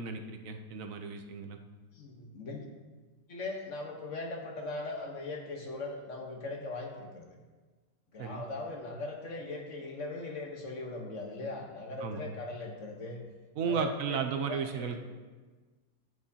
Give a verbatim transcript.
நினைக்கிறீங்க இந்த மாரி விஷயங்கள? இதிலே நமக்கு வேண்டப்பட்டதான அந்த இயற்கை சூழல் நமக்கு கிடைக்க வாய்ப்பு இருக்கிறது. கிரா சரி. அதாவது நகரத்திலே இயற்கை இல்லவே இல்லை என்று சொல்லிவிட முடியாது இல்லையா? ஆமா. நகரத்திலே கடல் இருக்கிறது. பூங்காக்கள் நகரத்திலே அந்த மாரி விஷயங்கள்.